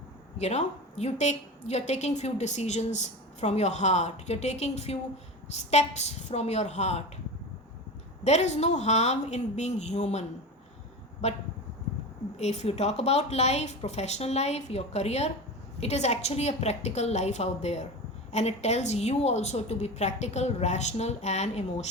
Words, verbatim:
you know you take you're taking few decisions from your heart, you're taking few steps from your heart. There is no harm in being human. But if you talk about life, professional life, your career, it is actually a practical life out there, and it tells you also to be practical, rational, and emotional.